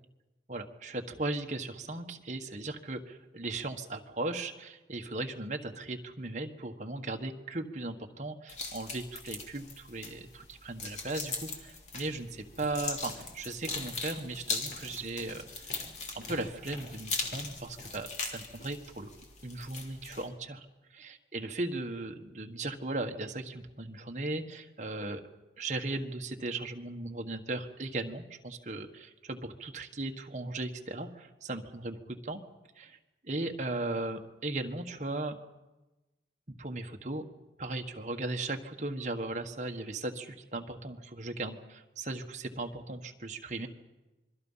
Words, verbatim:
Voilà, je suis à trois gigas sur cinq et ça veut dire que l'échéance approche et il faudrait que je me mette à trier tous mes mails pour vraiment garder que le plus important, enlever toutes les pubs, tous les trucs qui prennent de la place du coup. Mais je ne sais pas, enfin je sais comment faire mais je t'avoue que j'ai, heu, un peu la flemme de m'y prendre parce que, bah, ça me prendrait pour le coup une journée, tu vois, entière. Et le fait de de me dire que voilà, il y a ça qui me prendra une journée, heu, gérer le dossier téléchargement de mon ordinateur également. Je pense que, tu vois, pour tout trier, tout ranger et cetera, ça me prendrait beaucoup de temps et heu, également, tu vois, pour mes photos, pareil, tu vois, regarder chaque photo, me dire: «Bah, voilà, ça, il y avait ça dessus qui était important, il faut que je garde. Ça, du coup, c'est pas important, je peux le supprimer».